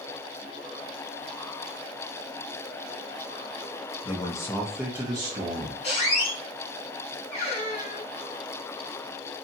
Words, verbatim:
They went softly to the storm.